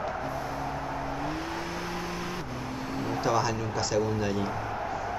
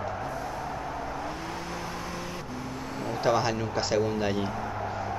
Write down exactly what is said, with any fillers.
Me gusta bajar nunca segunda allí.